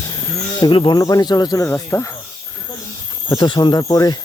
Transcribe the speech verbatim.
এগুলো বন্যপ্রাণী চলাচলের রাস্তা। হয়তো সন্ধ্যার পরে